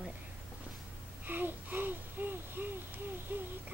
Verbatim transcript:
Hey, hey, hey, hey, hey, hey.